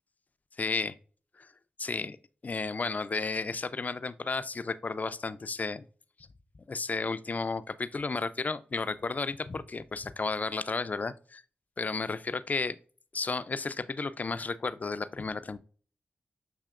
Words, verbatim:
Sí, sí. Eh, bueno, de esa primera temporada sí recuerdo bastante ese, ese último capítulo. Me refiero, lo recuerdo ahorita porque pues acabo de verlo otra vez, ¿verdad? Pero me refiero a que son, es el capítulo que más recuerdo de la primera temporada.